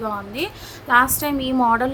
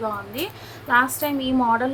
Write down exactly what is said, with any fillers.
బాగుంది. Last time ఈ model